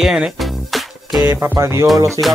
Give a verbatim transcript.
Tiene que papá Dios lo siga